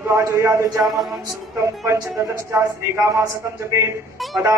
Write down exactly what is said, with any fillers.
वाचो यादु चामं सुक्तं पंचदशश्च श्रीकामासतं जपेत्।